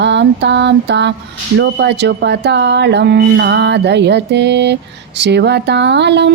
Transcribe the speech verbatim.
तां तां तां लोपचुपतालं नादयते शिवतालं